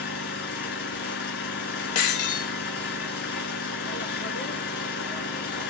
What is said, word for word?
(no speech)